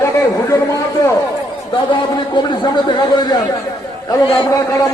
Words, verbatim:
হুজুর মাহাতো দাদা আপনি কমিটির সামনে দেখা করে যান এবং আপনার কারা